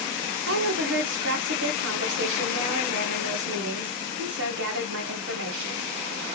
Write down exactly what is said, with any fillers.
Oliver heard scraps of their conversation now and then in those meetings, and so gathered much information.